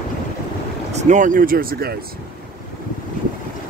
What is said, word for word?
It's Newark, New Jersey, guys.